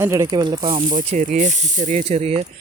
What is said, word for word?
അതിൻ്റെ ഇടയ്ക്ക് വല്ല പാമ്പോ ചെറിയ ചെറിയ ചെറിയ